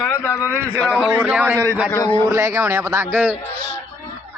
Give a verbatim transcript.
ਹੋਰ ਲਿਆਉਣੇ ਅੱਜ ਹੋਰ ਲੈ ਕੇ ਆਉਣੇ ਆ ਪਤੰਗ।